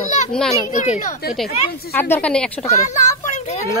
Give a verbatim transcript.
না না এটাই এটাই আর দরকার নেই একশো টাকা